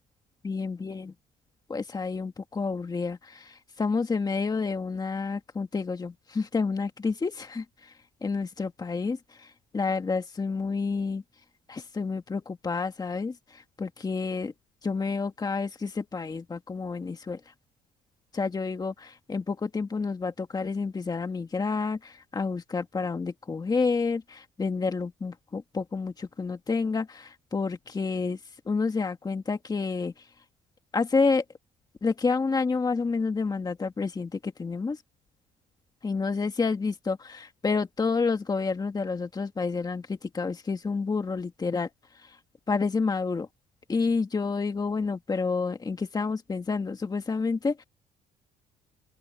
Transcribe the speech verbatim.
Bien, bien. Pues ahí un poco aburrida. Estamos en medio de una, ¿cómo te digo yo? De una crisis en nuestro país. La verdad estoy muy, estoy muy preocupada, ¿sabes? Porque yo me veo cada vez que este país va como Venezuela. O sea, yo digo, en poco tiempo nos va a tocar es empezar a migrar, a buscar para dónde coger, vender lo mu- poco mucho que uno tenga, porque es- uno se da cuenta que hace, le queda un año más o menos de mandato al presidente que tenemos. Y no sé si has visto, pero todos los gobiernos de los otros países lo han criticado. Es que es un burro, literal. Parece Maduro. Y yo digo, bueno, pero ¿en qué estábamos pensando? Supuestamente.